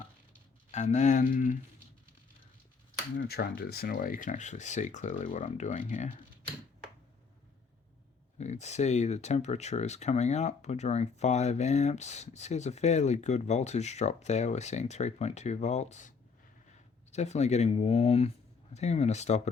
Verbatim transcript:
and then I'm going to try and do this in a way you can actually see clearly what I'm doing here. You can see the temperature is coming up. We're drawing five amps. You see it's a fairly good voltage drop there. We're seeing three point two volts. It's definitely getting warm. I think I'm going to stop it